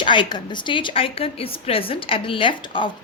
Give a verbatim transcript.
icon. The stage icon is present at the left of